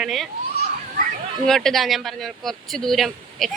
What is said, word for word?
ഇങ്ങോട്ട് ഇതാ ഞാൻ പറഞ്ഞ കുറച്ച് ദൂരം